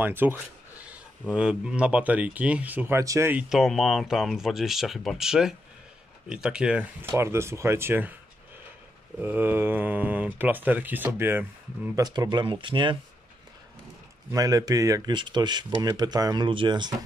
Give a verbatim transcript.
łańcuch na bateryjki, słuchajcie, i to ma tam dwadzieścia chyba trzy i takie twarde, słuchajcie, plasterki sobie bez problemu tnie. Najlepiej jak już ktoś, bo mnie pytają ludzie